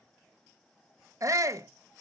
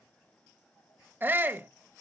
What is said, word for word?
Hey!